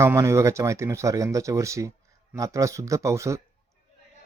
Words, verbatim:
हवामान विभागाच्या माहितीनुसार यंदाच्या वर्षी नाताळातसुद्धा पाऊस